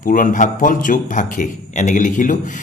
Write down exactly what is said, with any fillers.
পূৰণ ভাগফল যোগ ভাগশেষ এনেকৈ লিখিলোঁ